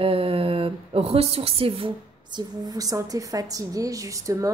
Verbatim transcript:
Euh, ressourcez-vous. Si vous vous sentez fatigué, justement,